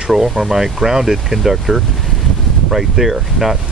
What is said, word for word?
or my grounded conductor right there, not